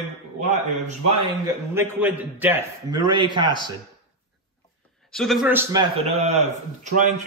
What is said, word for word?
I was buying liquid death, muriatic acid. So the first method of trying to